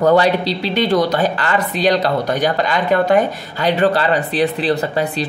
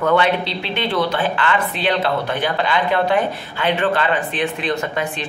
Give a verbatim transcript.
provide PPT जो होता है आर सी एल का होता है, जहाँ पर आर क्या होता है हाइड्रोकार्बन, सी एच थ्री हो सकता है, सी